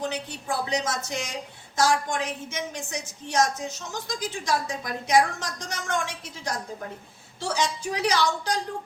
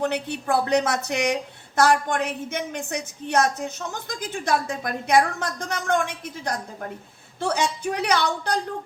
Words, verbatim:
জীবনে কি প্রবলেম আছে, তারপরে হিডেন মেসেজ কি আছে, সমস্ত কিছু জানতে পারি। ট্যারোর মাধ্যমে আমরা অনেক কিছু জানতে পারি। তো অ্যাকচুয়ালি আউটার লুক